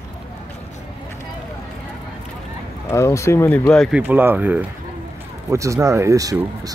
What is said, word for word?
I don't see many black people out here, which is not an issue. It's